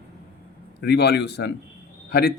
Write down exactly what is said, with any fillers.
revolution, हरित